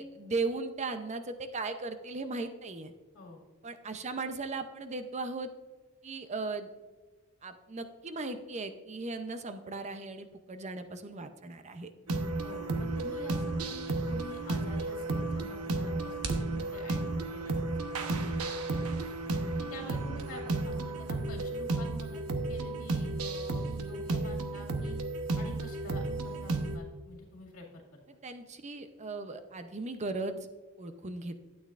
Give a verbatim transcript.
देऊन त्या अन्नाचं ते काय करतील हे माहीत नाहीये. हो. पण अशा माणसाला आपण देतो आहोत, की अ, आप नक्की माहिती आहे, की हे अन्न संपणार आहे आणि फुकट जाण्यापासून वाचणार आहे. हो. मग तुम्ही असं कोणी आजारी असेल त्यावेळी तुम्ही काय करता? त्याला पैसे रूपात मदत केलेली योग्य वाटणार की आणि कशाला कसा प्रकार म्हणजे तुम्ही प्रेफर करता? त्यांची अ, आधी मी गरज ओळखून घेते.